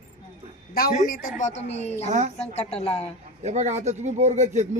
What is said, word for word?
धावून येतात बा तुम्ही संकटाला. हे बघा आता तुम्ही बोरगच आहेत,